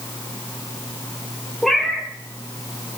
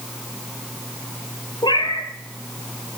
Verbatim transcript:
(no speech)